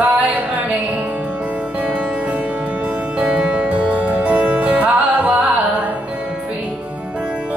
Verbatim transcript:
Fire burning, how wild and free.